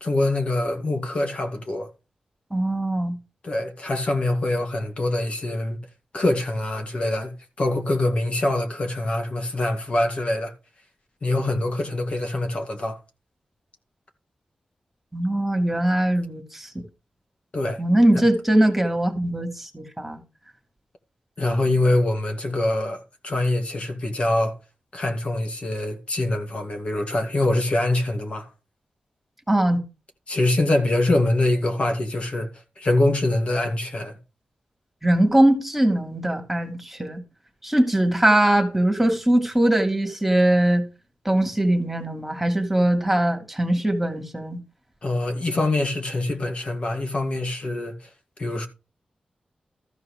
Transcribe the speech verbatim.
中国的那个慕课差不多。哦，对，它上面会有很多的一些课程啊之类的，包括各个名校的课程啊，什么斯坦福啊之类的，你有很多课程都可以在上面找得到。哦，原来如此。对。哦，那你这真的给了我很多启发。然后，因为我们这个专业其实比较看重一些技能方面，比如传，因为我是学安全的嘛，哦，其实现在比较热门的一个话题就是人工智能的安全。人工智能的安全是指它，比如说输出的一些东西里面的吗？还是说它程序本身？呃，一方面是程序本身吧，一方面是比如说